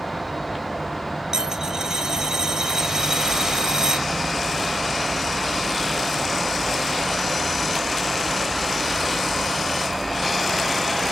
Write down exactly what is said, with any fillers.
(no speech)